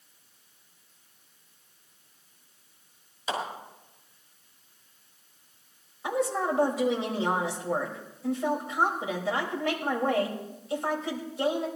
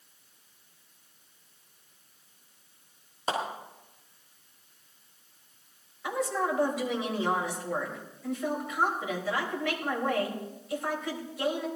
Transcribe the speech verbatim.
I was not above doing any honest work, and felt confident that I could make my way if I could gain a